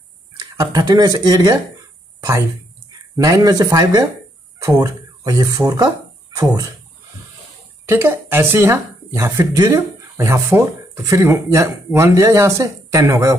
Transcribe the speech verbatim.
अब थर्टीन में से एट गया फाइव, नाइन में से फाइव गया फोर, और ये फोर का फोर। ठीक है, ऐसे यहाँ यहाँ फिर जीरो और यहाँ फोर, तो फिर वन दिया यहाँ से टेन हो गया।